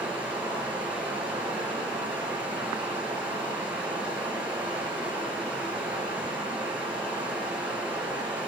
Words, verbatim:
(no speech)